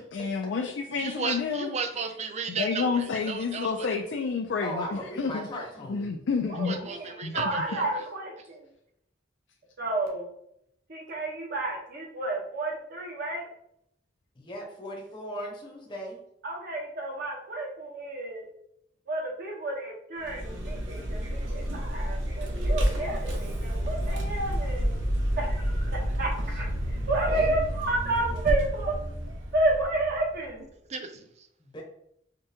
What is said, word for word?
And once she finishes with him, you wasn't supposed to be reading that. They gonna say this is gonna say teen pregnant. Oh, I'm gonna read my charts home. You wasn't supposed to be reading that. So I got a question. So T K, you about you what forty-three, right? Yep, forty-four on Tuesday. Okay, so my question is for the people that turn fifty to fifty-five, you definitely what the hell is what are you talking about people? What happened? Citizens.